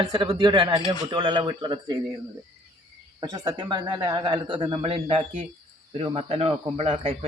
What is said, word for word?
മത്സര ബുദ്ധിയോടെയാണ് അധികം കുട്ടികളുള്ള വീട്ടിലതൊക്കെ ചെയ്തിരുന്നത്. പക്ഷെ സത്യം പറഞ്ഞാൽ ആ കാലത്ത് അത് നമ്മൾ ഉണ്ടാക്കി ഒരു മത്തനോ കുമ്പളോ കയ്പ